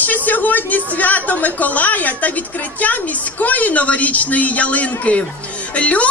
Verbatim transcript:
Що сьогодні свято Миколая та відкриття міської новорічної ялинки.